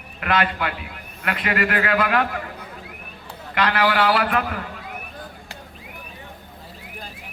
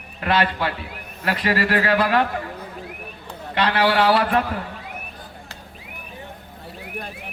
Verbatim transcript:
राज पाटील लक्ष देतोय काय बघा, कानावर आवाज जातो.